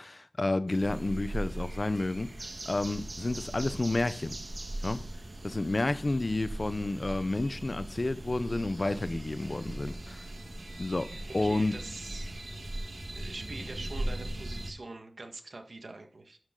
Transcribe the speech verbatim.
äh, gelehrten Bücher es auch sein mögen, ähm, sind es alles nur Märchen. Ja? Das sind Märchen, die von äh, Menschen erzählt worden sind und weitergegeben worden sind. So, und... Okay, das spiegelt ja schon deine Position ganz klar wider eigentlich.